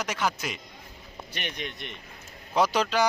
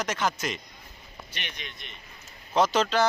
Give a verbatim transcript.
খাচ্ছে। জি জি জি। কতটা